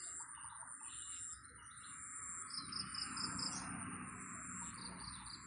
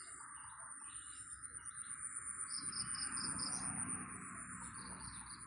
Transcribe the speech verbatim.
(no speech)